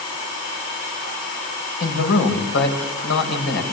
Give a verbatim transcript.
In the room, but not in bed.